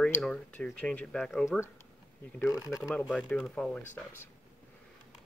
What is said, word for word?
in order to change it back over. You can do it with nickel metal by doing the following steps.